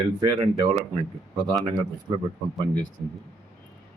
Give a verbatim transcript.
Welfare and development ప్రధానంగా దృష్టిలో పెట్టుకొని పనిచేస్తుంది.